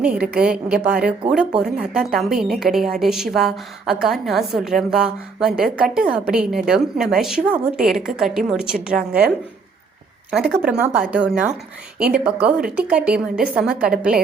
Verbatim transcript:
இருக்கு. இங்க பாரு, கூட பிறந்தாதான் தம்பின்னு கிடையாது சிவா. அக்கா நான் சொல்றேன் வா வந்து கட்டு அப்படின்னதும் நம்ம சிவாவும் தேருக்கு கட்டி முடிச்சிடுறாங்க. அதுக்கப்புறமா பார்த்தோன்னா இந்த பக்கம் ரித்திகா டீம் வந்து செம கடுப்பில்